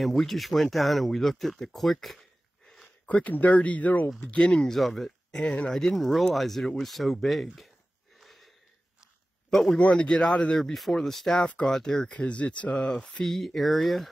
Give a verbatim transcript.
And we just went down and we looked at the quick, quick and dirty little beginnings of it. And I didn't realize that it was so big. But we wanted to get out of there before the staff got there because it's a fee area.